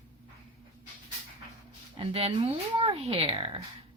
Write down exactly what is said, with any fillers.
And then more hair.